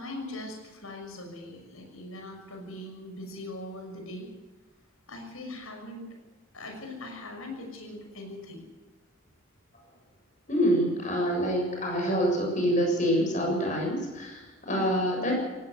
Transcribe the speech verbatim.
Time just flies away, like even after being busy all the day. I feel haven't I feel I haven't achieved anything. Hmm, uh, like I also feel the same sometimes. Uh, that